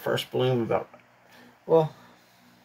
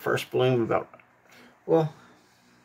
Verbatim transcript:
first bloom about, well,